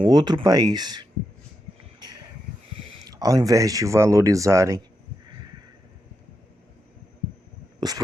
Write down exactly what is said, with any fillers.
outro país, ao invés de valorizarem